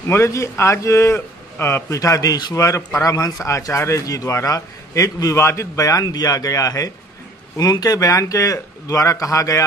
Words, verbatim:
मोरे जी, आज पीठाधीश्वर परमहंस आचार्य जी द्वारा एक विवादित बयान दिया गया है। उनके बयान के द्वारा कहा गया